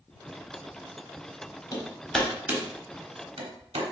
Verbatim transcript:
(no speech)